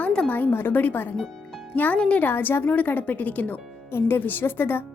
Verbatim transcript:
ശാന്തമായി മറുപടി പറഞ്ഞു. ഞാൻ എൻ്റെ രാജാവിനോട് കടപ്പെട്ടിരിക്കുന്നു. എൻ്റെ വിശ്വസ്തത